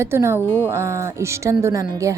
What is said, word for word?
ಇವತ್ತು ನಾವು ಇಷ್ಟೊಂದು ನನಗೆ